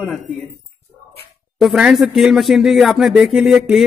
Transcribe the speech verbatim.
बनाती है। तो फ्रेंड्स कील मशीनरी आपने देख ही ली है,